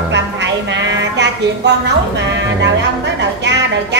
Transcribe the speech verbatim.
Làm thầy mà cha truyền con nối mà đời ông tới đời cha đời cha